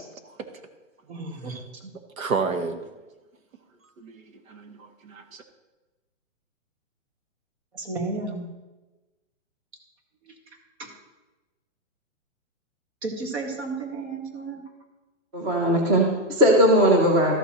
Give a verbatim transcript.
Quiet. That's Ma'am. Did you say something, Angela? Veronica. Say good morning, Veronica.